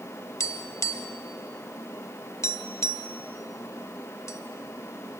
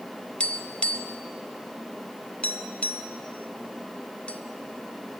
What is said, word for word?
(no speech)